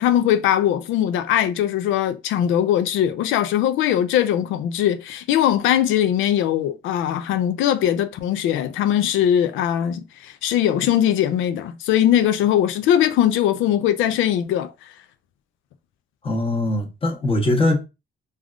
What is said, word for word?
他们会把我父母的爱就是说抢夺过去。我小时候会有这种恐惧，因为我们班级里面有啊、呃、很个别的同学，他们是啊、呃、是有兄弟姐妹的，所以那个时候我是特别恐惧我父母会再生一个。哦，那我觉得